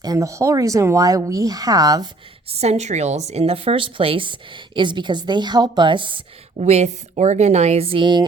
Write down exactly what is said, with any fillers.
And the whole reason why we have centrioles in the first place is because they help us with organizing